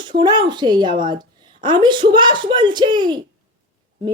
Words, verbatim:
শোনাও সেই আওয়াজ। আমি সুভাষ বলছি।